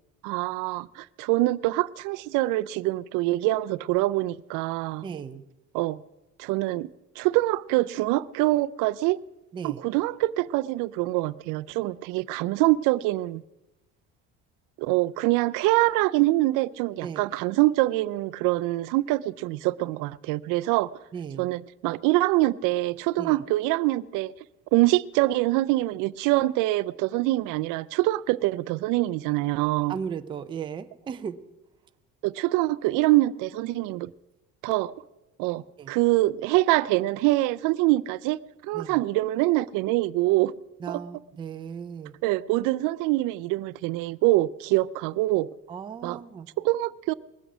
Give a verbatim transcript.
아 저는 또 학창 시절을 지금 또 얘기하면서 돌아보니까 네. 어 저는 초등학교, 중학교까지 한 네. 고등학교 때까지도 그런 것 같아요. 좀 되게 감성적인 어 그냥 쾌활하긴 했는데 좀 약간 네. 감성적인 그런 성격이 좀 있었던 것 같아요. 그래서 네. 저는 막 일 학년 때 네. 초등학교 일 학년 때 공식적인 선생님은 유치원 때부터 선생님이 아니라 초등학교 때부터 선생님이잖아요. 아무래도 예. 또 초등학교 일 학년 때 선생님부터 어 네. 그 해가 되는 해 선생님까지 네. 항상 이름을 맨날 되뇌이고 나 네. 네, 모든 선생님의 이름을 되뇌이고 기억하고 막 아. 초등학교